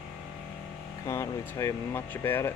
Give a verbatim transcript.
Can't really tell you much about it.